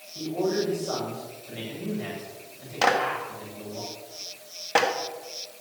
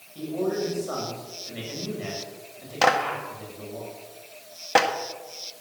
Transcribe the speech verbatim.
He ordered his sons to make a new net and take half of it into the wall.